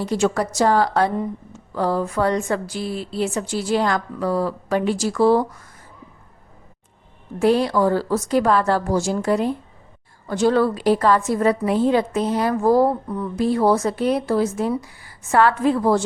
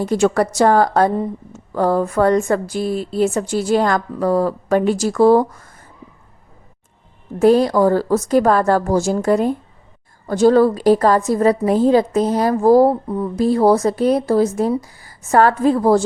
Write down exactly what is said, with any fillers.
कि जो कच्चा अन्न, फल, सब्जी, ये सब चीज़ें आप पंडित जी को दें और उसके बाद आप भोजन करें। और जो लोग एकादशी व्रत नहीं रखते हैं वो भी हो सके तो इस दिन सात्विक भोजन